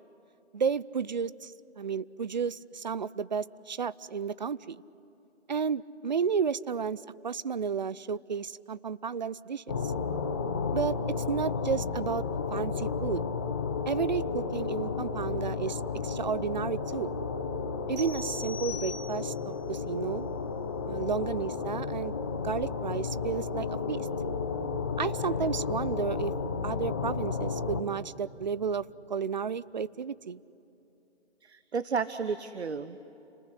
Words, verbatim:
They've produced, I mean, produced some of the best chefs in the country. And many restaurants across Manila showcase Kampampangan's dishes. But it's not just about fancy food. Everyday cooking in Pampanga is extraordinary too. Even a simple breakfast of tocino, uh, longanisa, and garlic rice feels like a feast. I sometimes wonder if other provinces could match that level of culinary creativity. That's actually true.